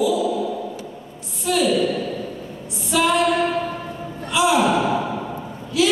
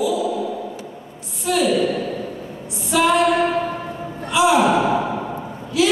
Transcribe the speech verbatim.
五、四、三、二。